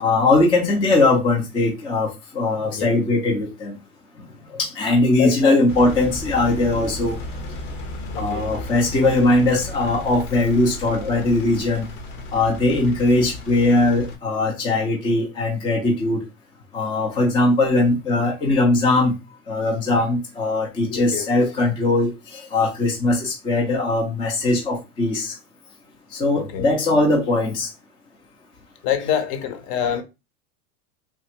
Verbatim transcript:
uh, or we can say their loved ones they uh, f- uh, Yeah. celebrated with them. And regional importance are there also. Uh, festival remind us uh, of values taught by the religion. Uh, they encourage prayer, uh, charity, and gratitude. Uh, for example, in, uh, in Ramzan, uh, Ramzan uh, teaches Okay. self-control. Uh, Christmas spread a message of peace. So Okay. that's all the points. Like the econ- um,